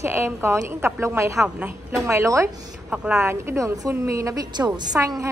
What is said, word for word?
Chị em có những cặp lông mày hỏng này, lông mày lỗi, hoặc là những cái đường phun mi nó bị trổ xanh hay